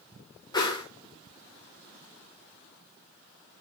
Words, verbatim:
(no speech)